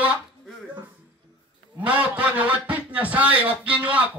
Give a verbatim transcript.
mo ko ni watit niya say ok ginwa ko